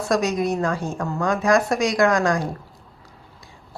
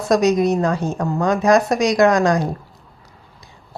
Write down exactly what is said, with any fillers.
वेगळी नाही, अम्मा ध्यास वेगळा नाही.